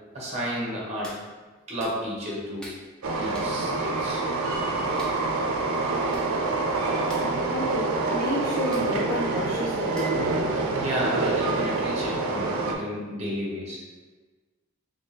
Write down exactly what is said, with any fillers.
assign our club teacher to these things. We should open workshops for them. Yeah, I'll definitely check on a daily basis.